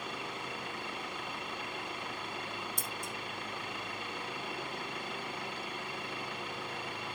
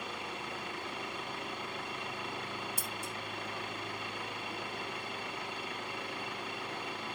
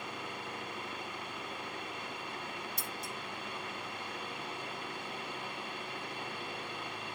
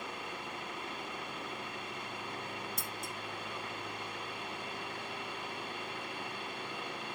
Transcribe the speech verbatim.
(no speech)